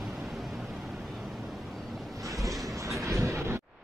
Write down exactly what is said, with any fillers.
(no speech)